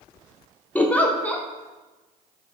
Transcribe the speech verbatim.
(no speech)